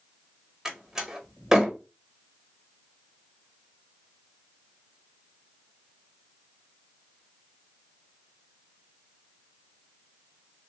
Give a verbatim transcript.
(no speech)